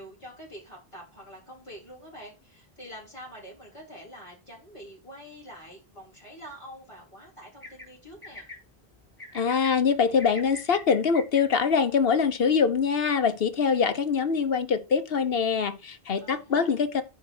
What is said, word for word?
cho cái việc học tập hoặc là công việc luôn các bạn. Thì làm sao mà để mình có thể là tránh bị quay lại vòng xoáy lo âu và quá tải thông tin như trước nè? À, như vậy thì bạn nên xác định cái mục tiêu rõ ràng cho mỗi lần sử dụng nha và chỉ theo dõi các nhóm liên quan trực tiếp thôi nè. Hãy tắt bớt những cái kênh